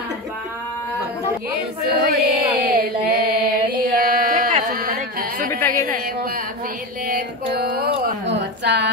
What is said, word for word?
Yesus